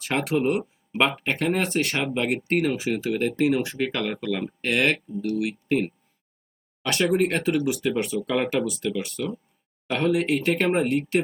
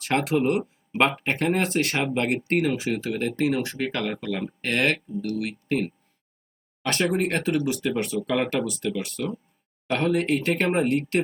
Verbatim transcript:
সাত হলো, বাট এখানে আছে সাত ভাগের তিন অংশ নিতে হবে, তাই তিন অংশকে কালার করলাম এক দুই তিন। আশা করি এতটুকু বুঝতে পারছো, কালারটা বুঝতে পারছো। তাহলে এইটাকে আমরা লিখতে